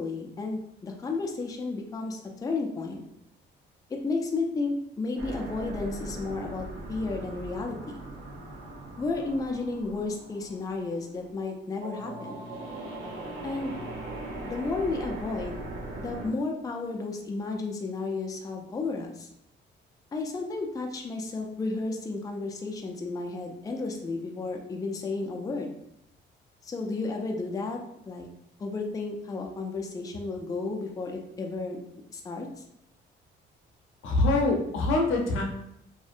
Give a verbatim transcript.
and the conversation becomes a turning point. It makes me think maybe avoidance is more about fear than reality. We're imagining worst case scenarios that might never happen. And the more we avoid, the more power those imagined scenarios have over us. I sometimes catch myself rehearsing conversations in my head endlessly before even saying a word. So, do you ever do that? Like, overthink how a conversation will go before it ever starts? Oh, all the time.